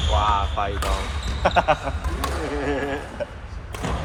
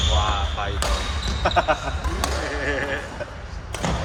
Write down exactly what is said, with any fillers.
Wow, five down.